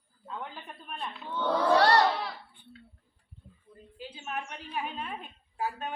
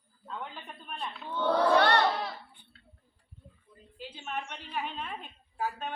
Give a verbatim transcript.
आवडलं का तुम्हाला? हे जे मार्बलिंग आहे ना, हे कागदावर